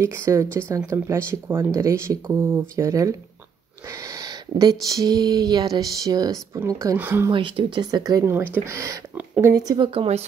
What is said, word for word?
Fix ce s-a întâmplat și cu Andrei și cu Viorel. Deci, iarăși spun că nu mai știu ce să cred, nu mai știu. Gândiți-vă că mai